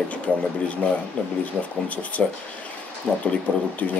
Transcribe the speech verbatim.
Jak říkám, nebyli jsme, nebyli jsme v koncovce natolik produktivně.